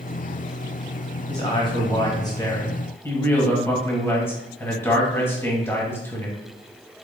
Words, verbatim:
His eyes were wide and staring. He reeled on buckling legs, and a dark red stain dyed his tunic.